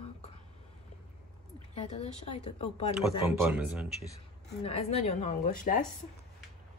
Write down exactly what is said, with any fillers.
Látod a sajtot? Ó, parmezán. Ott van parmezán cheese. Na, ez nagyon hangos lesz.